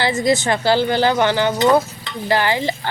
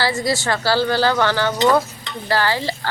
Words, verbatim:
আজকে সকালবেলা বানাবো ডাল